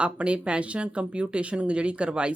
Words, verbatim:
ਆਪਣੇ ਪੈਨਸ਼ਨ ਕੰਪਿਊਟੇਸ਼ਨ ਜਿਹੜੀ ਕਰਵਾਈ